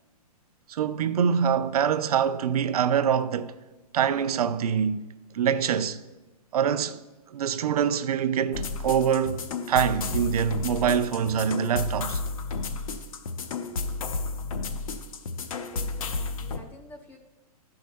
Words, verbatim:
So people have parents have to be aware of the timings of the lectures, or else the students will get over time in their mobile phones or in the laptops. I think the future